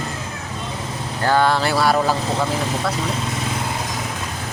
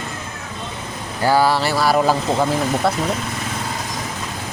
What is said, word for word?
Kaya ngayong araw lang po kami nagbukas ulit.